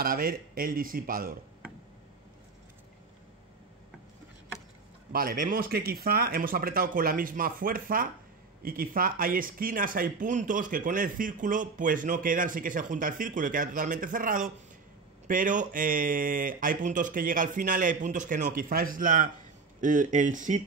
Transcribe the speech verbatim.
para ver el disipador. Vale, vemos que quizá hemos apretado con la misma fuerza y quizá hay esquinas, hay puntos que con el círculo pues no quedan, sí que se junta el círculo y queda totalmente cerrado, pero eh, hay puntos que llega al final y hay puntos que no. Quizá es la, el, el sitio